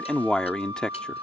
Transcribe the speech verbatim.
and wiry in texture.